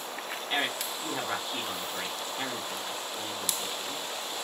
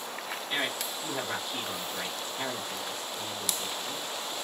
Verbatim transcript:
Aaron, you have Rashid on the break. Aaron's